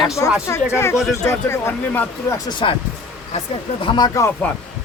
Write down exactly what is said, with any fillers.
একশো আশি টাকার গজের জর্জেট অনলি মাত্র একশো ষাট। আজকে একটা ধামাকা অফার।